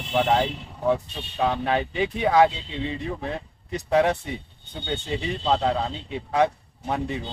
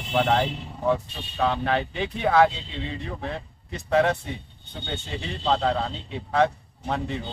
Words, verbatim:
बधाई और शुभकामनाएं। देखिए आगे की वीडियो में किस तरह से सुबह से ही माता रानी के भक्त मंदिरों